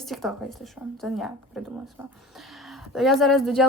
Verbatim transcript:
З тіктока, якщо що. Це не я придумала сама. То я зараз доділаю